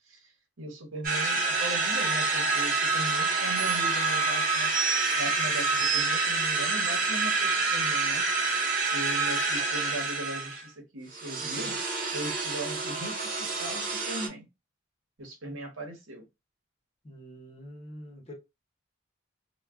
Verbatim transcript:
E o Superman fala de bem, né? Porque o Superman é uma amiga no Batman, Batman da Superman, se não me engano, o Batman matou o Superman, né? E nesse filme da Liga da Justiça que surgiu, eles tiveram que ressuscitar o Superman. E o Superman apareceu. Hum,